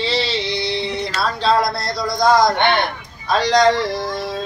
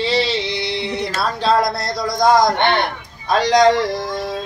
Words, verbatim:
நான்காலமே தொழுதால் அல்லல்